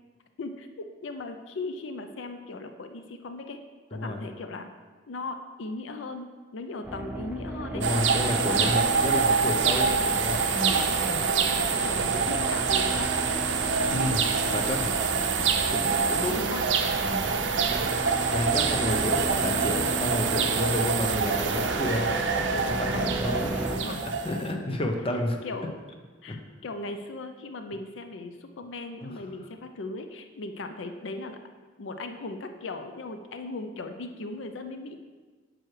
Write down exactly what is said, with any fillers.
Nhưng mà khi khi mà xem, kiểu là, của đê xê Comics ấy, tớ Đúng cảm rồi. thấy, kiểu là, nó ý nghĩa hơn, nó nhiều tầng ý nghĩa hơn ấy. Đúng rồi, đấy là kiểu như là rất là có chiều sâu. Ừm, và rất cũng cũng đúng. Ừm, rất là nhiều kiểu là, kiểu, ờ, kiểu, nó từ con người này đến kia, nhiều tầng. Kiểu kiểu, ngày xưa khi mà mình xem về Superman, xong rồi mình xem các thứ ấy, mình cảm thấy đấy là một anh hùng các kiểu, nhưng mà anh hùng, kiểu, đi cứu người dân với Mỹ.